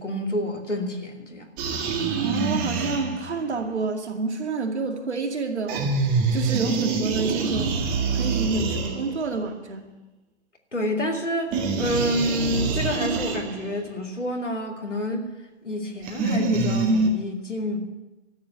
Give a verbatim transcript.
工作挣钱这样。我好像看到过小红书上有给我推这个，就是有很多的这种可以远程工作的网站。对，但是嗯，这个还是我感觉怎么说呢？可能以前还比较容易进